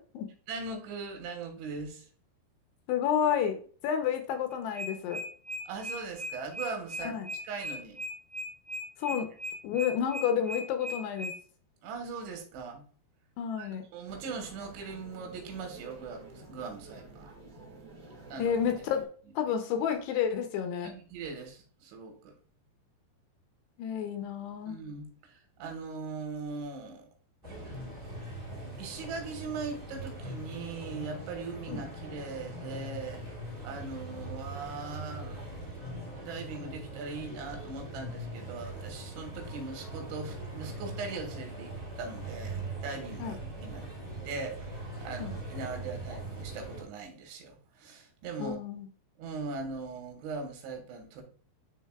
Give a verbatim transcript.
南国、南国です。すごい。全部行ったことないです。あ、そうですか。グアムさ、はい、近いのに。そう、ね、なんかでも行ったことないです。あ、そうですか。はい。もちろんシュノーケリングもできますよ、グアム、グアムさえば。あの、えーめっちゃ多分すごい綺麗ですよね。綺麗です、すごく。えーいいなうん。あのー石垣島行った時に、やっぱり海が綺麗で、あのわーダイビングできたらいいなと思ったんですけど、私その時息子と息子ふたりを連れて行ったので、ダイビングになっはい。て、あの沖縄ではダイビングしたことないんですよ。でうも、ん。うん、あのグアム、サイパンと